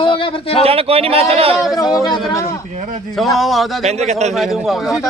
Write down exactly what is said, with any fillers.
ਹੋ ਗਿਆ ਫਿਰ ਤੇਰਾ ਚੱਲ ਕੋਈ ਨਹੀਂ ਮੈਂ ਚਲਾ ਸੌ ਆਉਦਾ ਕਹਿੰਦੇ ਕਿੱਥੇ ਦੇ ਦੂੰਗਾ